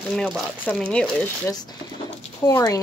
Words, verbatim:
the mailbox. I mean, it was just pouring